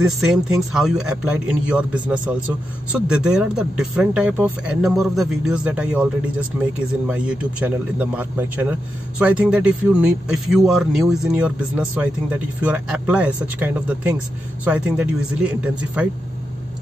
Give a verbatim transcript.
the same things how you applied in your business also. So th there are the different type of n number of the videos that I already just make is in my YouTube channel, in the Mark Mike channel. So I think that if you need, if you are new is in your business, so I think that if you are apply such kind of the things, so I think that you easily intensify